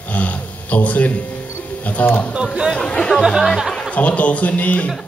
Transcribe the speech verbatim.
โตขึ้นแล้วก็โตขึ้นโตขึ้นคำว่าโตขึ้นนี่